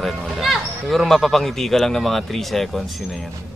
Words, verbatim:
Siguro mapapangiti ka lang ng mga three seconds, yun na yun.